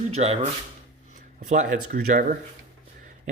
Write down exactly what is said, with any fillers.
screwdriver, a flathead screwdriver.